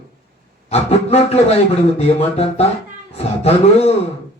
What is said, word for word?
ఆ ఫుట్ నోట్లో రాయబడి ఉంది ఏమంట? సాతాను